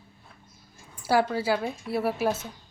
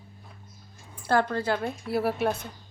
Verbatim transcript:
তারপরে যাবে যোগা ক্লাসে।